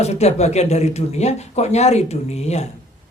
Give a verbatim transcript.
sudah bagian dari dunia, kok nyari dunia?